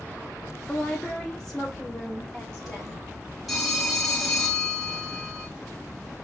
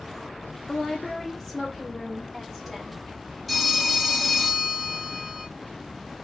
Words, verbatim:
The library, smoking room, and den.